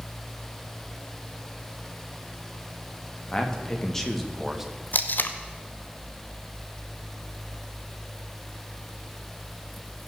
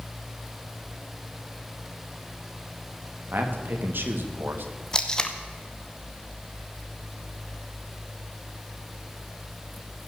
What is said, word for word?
I have to pick and choose, of course.